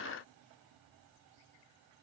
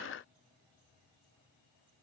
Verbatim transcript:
(no speech)